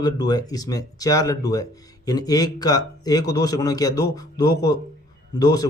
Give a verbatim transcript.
लड्डू है, इसमें चार लड्डू है, यानी एक का एक को दो से गुणा किया दो, दो को दो से